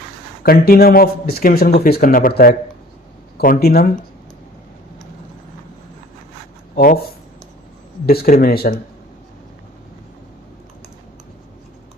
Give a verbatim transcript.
Continuum of discrimination को face करना पड़ता है, कॉन्टिन्यूम ऑफ डिस्क्रिमिनेशन।